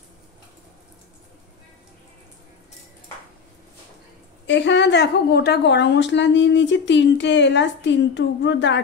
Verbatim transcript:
এখানে দেখো গোটা গরম মশলা নিয়ে নিয়েছি, তিনটে এলাচ, তিন টুকরো দারচিনি,